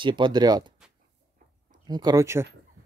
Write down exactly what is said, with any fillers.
все подряд. Ну, короче,